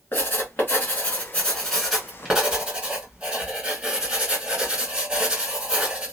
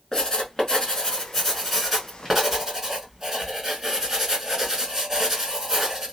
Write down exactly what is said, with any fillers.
(no speech)